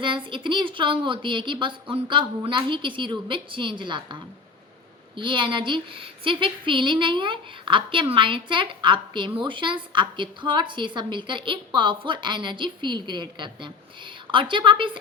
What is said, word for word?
Presence इतनी strong होती है कि बस उनका होना ही किसी रूप में चेंज लाता है। ये एनर्जी सिर्फ एक फीलिंग नहीं है, आपके माइंडसेट, आपके इमोशंस, आपके थॉट्स, ये सब मिलकर एक पावरफुल एनर्जी फील क्रिएट करते हैं। और जब आप इस